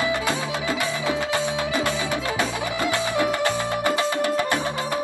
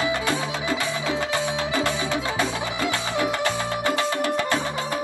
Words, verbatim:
(no speech)